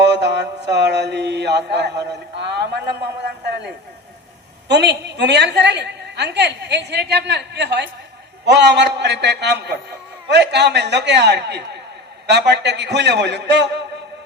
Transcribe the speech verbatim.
Answer আমার নাম Mohammad answer Ali. তুমি তুমি আনসার আলী? আঙ্কেল এই ছেলেটি আপনার কে হয়? ও আমার বাড়িতে কাম করতো, ওই কামের লোকে আর কি। ব্যাপারটা কি খুলে বলুন তো।